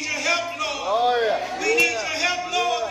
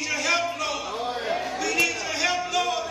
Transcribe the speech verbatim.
your help, Lord. Oh, yeah. We need your help, Lord.